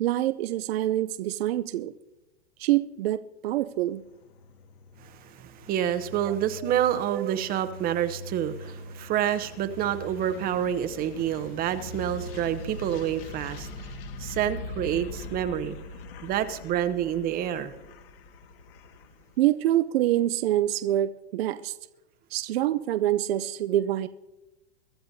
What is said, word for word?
Light is a silence design tool, cheap but powerful. Yes, well, the smell of the shop matters too. Fresh but not overpowering is ideal. Bad smells drive people away fast. Scent creates memory. That's branding in the air. Neutral clean scents work best. Strong fragrances divide.